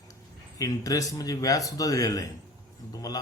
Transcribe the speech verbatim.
Interest म्हणजे व्याज सुद्धा दिलेलं आहे. तुम्हाला